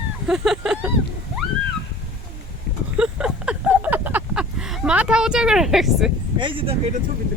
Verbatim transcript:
মাথা উঁচু করে রাখছে। এই যে দেখো এটা ছবি